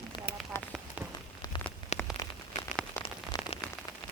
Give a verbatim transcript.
สารพัด